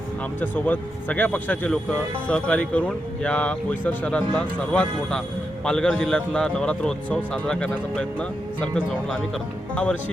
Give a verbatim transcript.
आमच्यासोबत सगळ्या पक्षाचे लोक सहकार्य करून या बोईसर शहरातला सर्वात मोठा पालघर जिल्ह्यातला नवरात्रोत्सव साजरा करण्याचा प्रयत्न सर्कस ग्राउंडला आम्ही करतो। यावर्षी